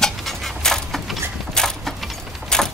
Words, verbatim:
(no speech)